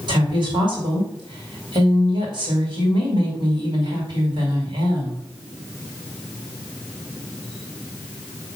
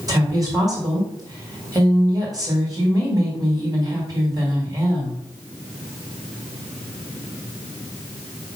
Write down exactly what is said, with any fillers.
As happy as possible. And yet, sir, you may make me even happier than I am.